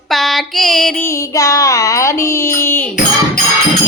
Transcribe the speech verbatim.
પાકેરી ગાડી